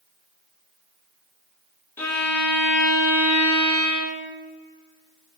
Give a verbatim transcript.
(no speech)